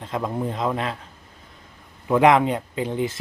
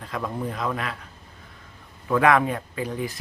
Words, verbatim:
นะครับบางมือเขานะฮะตัวด้ามเนี่ยเป็นรีเซ